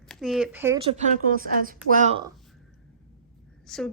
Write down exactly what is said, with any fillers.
the Page of Pentacles as well. So